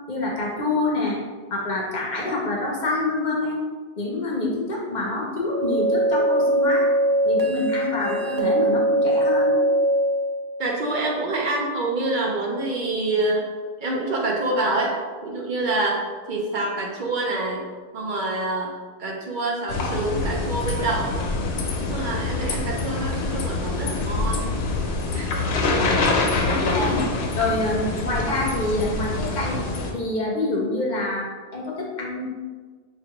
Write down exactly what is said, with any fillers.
như là cà chua nè, hoặc là cải, hoặc là rau xay vân vân em. Những những cái chất mà nó chứa nhiều chất chống oxy hóa thì khi mình ăn vào cơ thể mình nó cũng trẻ hơn. Cà chua em cũng hay ăn, hầu như là món gì em cũng cho cà chua vào ấy. Ví dụ như là thịt xào cà chua này, hoặc là cà chua xào trứng, cà chua với đậu. Nhưng mà em thấy ăn cà chua nó chua một món rất là ngon. Rồi ngoài ra thì ngoài trái cây thì ví dụ như là em có thích ăn